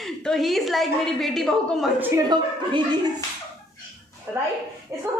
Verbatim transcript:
तो he is like मेरी बेटी बहू को मत छेड़ो प्लीज, राइट। इसको